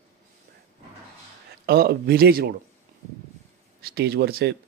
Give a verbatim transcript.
a village road स्टेजवरचे